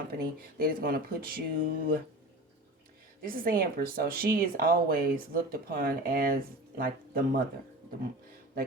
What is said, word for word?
company that is going to put you... This is the Empress. So she is always looked upon as like the mother. The, like